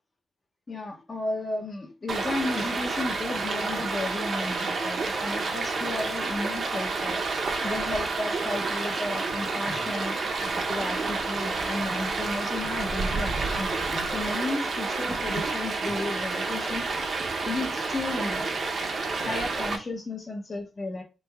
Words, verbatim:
Yeah, or um, yoga and meditation go beyond the body and mind, right? They connect us to our inner self. They help us cultivate uh, compassion, gratitude, and mindfulness in our daily actions. So many spiritual traditions believe meditation leads to higher consciousness and self-reliance.